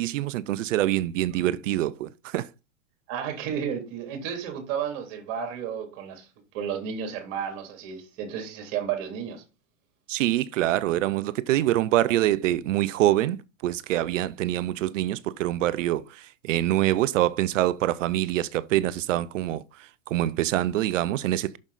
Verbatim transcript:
hicimos, entonces era bien, bien divertido, pues. Ah, qué divertido. Entonces se juntaban los del barrio con las, con los niños hermanos, así. Entonces sí se hacían varios niños. Sí, claro, éramos lo que te digo, era un barrio de, de muy joven, pues que había, tenía muchos niños porque era un barrio eh, nuevo, estaba pensado para familias que apenas estaban como, como empezando, digamos. En ese